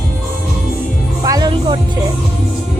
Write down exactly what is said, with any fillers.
পালন করছে।